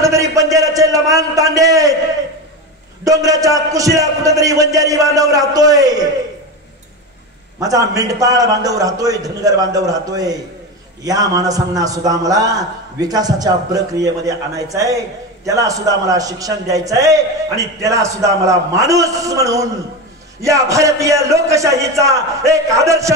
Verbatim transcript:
कुठेतरी बंजाऱ्याचे लमान तांडे, डोंगराच्या कुशीला कुठेतरी वंजारी बांधव राहतोय, माझा मेंढपाळ बांधव राहतोय, धनगर बांधव राहतोय. या माणसांना सुद्धा मला विकासाच्या प्रक्रियेमध्ये आणायचंय, त्याला सुद्धा मला शिक्षण द्यायचंय आणि त्याला सुद्धा मला माणूस म्हणून या भारतीय लोकशाहीचा एक आदर्श